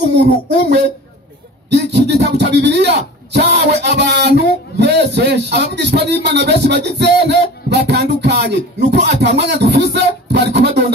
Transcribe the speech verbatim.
umuntu umwe iki gitabo cya Bibiliya cyawe abantu bese abavugishwa n'Imana bese bagizene batandukanye nuko atamwanya dufise bari kubadonda